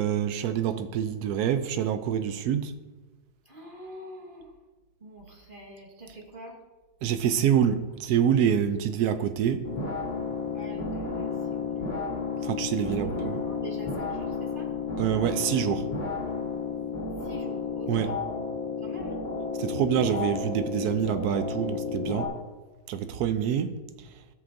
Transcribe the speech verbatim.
Euh, je suis allé dans ton pays de rêve, je suis allé en Corée du Sud. Oh, mon rêve, t'as fait quoi? J'ai fait Séoul. Séoul et une petite ville à côté. Ouais, euh, Enfin, tu sais, les villes un peu. déjà cinq jours, c'est ça? Euh, ouais, six jours. Six jours, Ouais, ok. Quand même. c'était trop bien. J'avais vu des, des amis là-bas et tout, donc c'était bien. J'avais trop aimé.